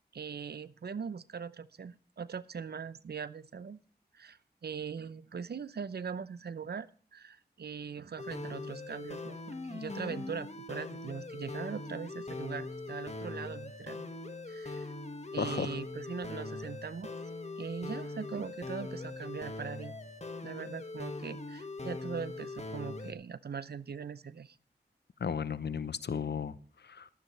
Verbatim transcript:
eh, podemos buscar otra opción, otra opción más viable, ¿sabes? Eh, pues sí, o sea, llegamos a ese lugar y fue a enfrentar otros cambios, ¿no? Y otra aventura cultural, tenemos que llegar otra vez a ese lugar que está al otro lado, literalmente. Y pues sí, no- nos asentamos y ya, o sea, como que todo empezó a cambiar para mí. La verdad, como que ya todo empezó como que a tomar sentido en ese viaje. Ah, bueno, mínimo estuvo.